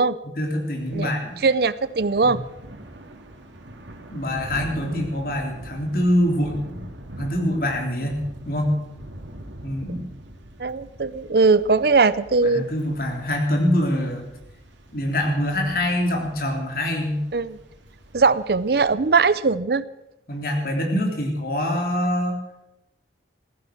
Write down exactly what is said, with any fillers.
không? Từ thất tình những nhạc, bài chuyên nhạc thất tình đúng không? Bài Hai Anh Tối Tìm có bài Tháng Tư Vội Tháng Tư Vội Vàng gì ấy đúng không? Ừ. Tháng tư ừ có cái bài tháng tư Tháng Tư Vội Vàng. Hai Tuấn vừa điềm đạm vừa hát hay, giọng trầm hay. Ừ. Giọng kiểu nghe ấm bãi trưởng á. Còn nhạc về đất nước thì có